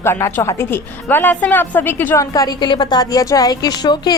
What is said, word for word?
करना चाहती थी। वेल ऐसे में आप सभी की जानकारी के लिए बता दिया जाए कि शो के